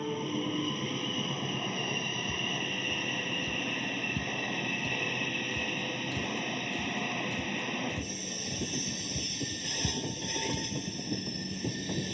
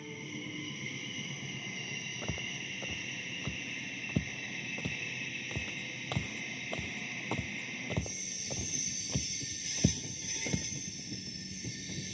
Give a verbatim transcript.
(no speech)